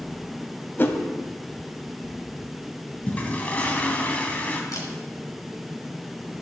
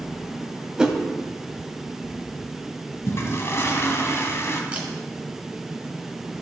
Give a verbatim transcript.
(no speech)